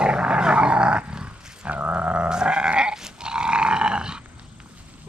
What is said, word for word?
(no speech)